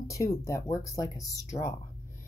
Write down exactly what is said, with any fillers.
tube that works like a straw.